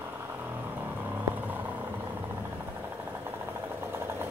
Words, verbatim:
(no speech)